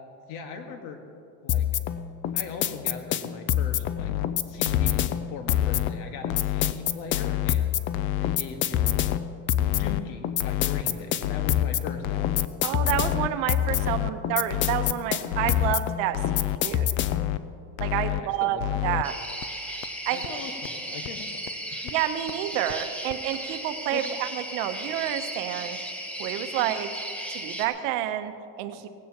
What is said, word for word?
yeah, I remember, like, I also got like, my first like C D for my birthday. I got a C D player and it gave me Dookie by Green Day. That was my first album. Oh, that was one of my first albums. That, that was one of my. I loved that C D, dude. Like I loved that. I think. I guess. Yeah, me neither. And and people play it. I'm like, no, you don't understand what it was like to be back then. And he.